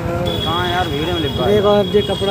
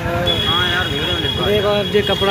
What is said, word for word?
देखो अब ये कपड़ा